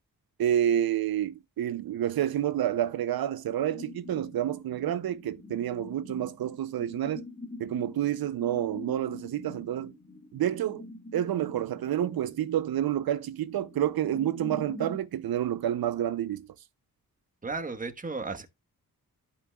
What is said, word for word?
eh, el- o sea, hicimos la, la fregada de cerrar el chiquito y nos quedamos con el grande, que teníamos muchos más costos adicionales que como tú dices, no, no los necesitas. Entonces, de hecho, es lo mejor, o sea, tener un puestito, tener un local chiquito, creo que es mucho más rentable que tener un local más grande y vistoso. Claro, de hecho, hace